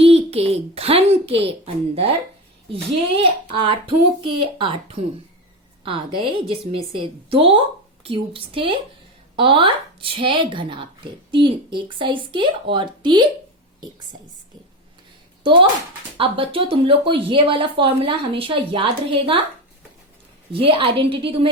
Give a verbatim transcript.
ई के घन के अंदर ये आठों के आठों आ गए, जिसमें से दो क्यूब्स थे और छह घनाभ थे, तीन एक साइज के और तीन एक साइज के। तो अब बच्चों तुम लोग को ये वाला फॉर्मूला हमेशा याद रहेगा, ये आइडेंटिटी तुम्हें